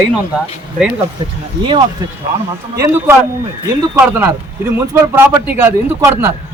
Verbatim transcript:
Train ఉందా, train abstraction, ఏం abstraction, ఎందుకు ఎందుకు కొడుతున్నారు? ఇది మున్సిపల్ ప్రాపర్టీ కాదు, ఎందుకు కొడుతున్నారు?